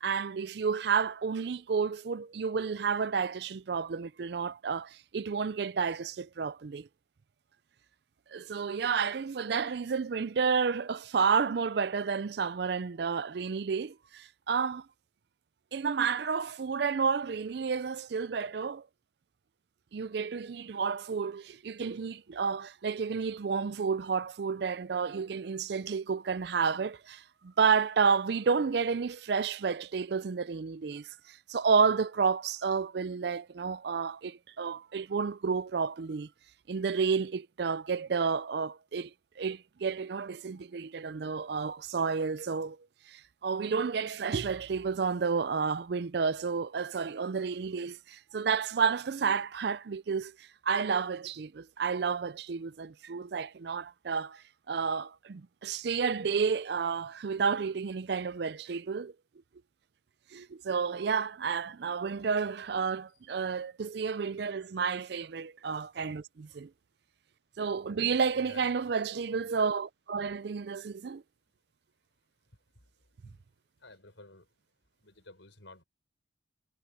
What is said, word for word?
and if you have only cold food, you will have a digestion problem. It will not uh, it won't get digested properly. So yeah, I think for that reason winter uh, far more better than summer and uh, rainy days. uh, in the matter of food and all, rainy days are still better. You get to eat hot food. You can eat uh, like you can eat warm food, hot food, and uh, you can instantly cook and have it. But uh, we don't get any fresh vegetables in the rainy days, so all the crops uh, will, like, you know uh, it uh, it won't grow properly in the rain. It uh, get the uh, it it get, you know disintegrated on the uh, soil. So uh, we don't get fresh vegetables on the uh, winter, so uh, sorry, on the rainy days. So that's one of the sad part, because I love vegetables. I love vegetables and fruits. I cannot uh, uh, stay a day uh, without eating any kind of vegetable. So yeah, I, uh, winter uh, uh, to see a winter is my favorite uh, kind of season. So do you like any kind of vegetables, or, or anything in the season? I prefer vegetables, not